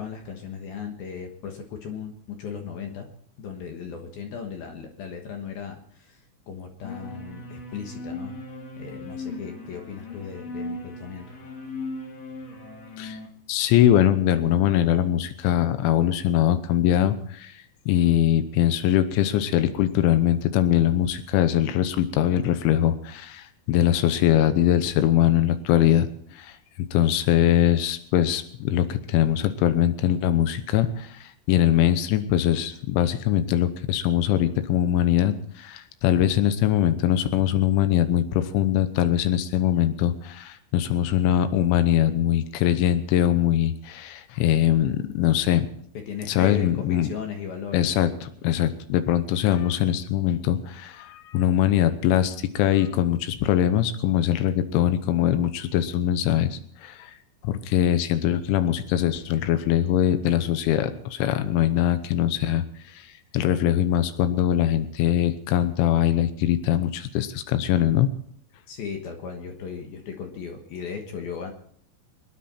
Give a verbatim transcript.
las canciones de antes, por eso escucho mu- mucho de los noventa donde, de los ochenta donde la, la- la letra no era como tan explícita, ¿no? Eh, no sé qué, qué opinas tú de, de mi pensamiento. Sí, bueno, de alguna manera la música ha evolucionado, ha cambiado y pienso yo que social y culturalmente también la música es el resultado y el reflejo de la sociedad y del ser humano en la actualidad. Entonces, pues lo que tenemos actualmente en la música y en el mainstream, pues es básicamente lo que somos ahorita como humanidad. Tal vez en este momento no somos una humanidad muy profunda, tal vez en este momento no somos una humanidad muy creyente o muy, eh, no sé, Que tiene ¿sabes? fe, Mm, convicciones y valores. Exacto, exacto. De pronto seamos en este momento una humanidad plástica y con muchos problemas, como es el reggaetón y como es muchos de estos mensajes, porque siento yo que la música es esto, el reflejo de, de la sociedad, o sea, no hay nada que no sea el reflejo y más cuando la gente canta, baila y grita muchas de estas canciones, ¿no? Sí, tal cual, yo estoy, yo estoy contigo. Y de hecho, yo